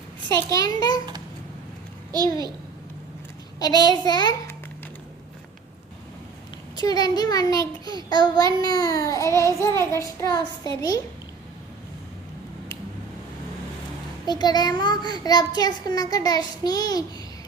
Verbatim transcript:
Second ఇవి eraser చూడండి, one egg one eraser extra వస్తుంది. ఇక్కడేమో రబ్ చేసుకున్నాక డస్ట్ని